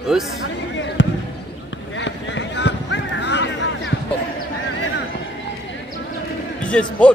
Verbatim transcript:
Us. D J Sport.